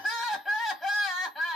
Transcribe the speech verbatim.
(no speech)